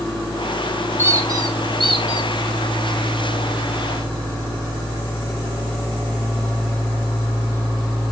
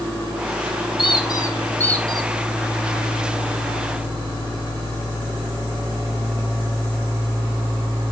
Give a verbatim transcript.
(no speech)